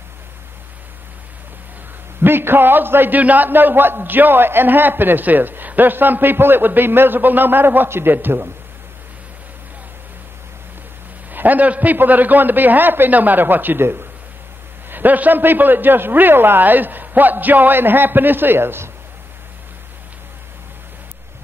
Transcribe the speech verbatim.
Because they do not know what joy and happiness is. There's some people that would be miserable no matter what you did to them. And there's people that are going to be happy no matter what you do. There's some people that just realize what joy and happiness is.